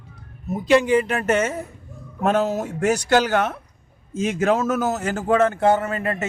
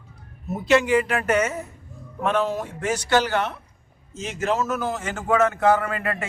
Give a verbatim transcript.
ముఖ్యంగా ఏంటంటే మనం బేసికల్గా ఈ గ్రౌండ్ను ఎన్నుకోవడానికి కారణం ఏంటంటే